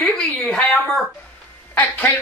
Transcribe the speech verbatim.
Give me, you hammer! That can't